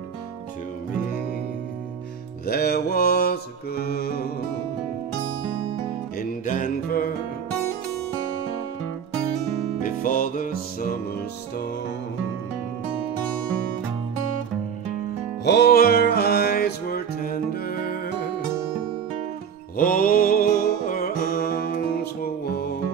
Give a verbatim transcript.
To me, there was a girl in Denver before the summer storm. Oh, her eyes were tender, oh,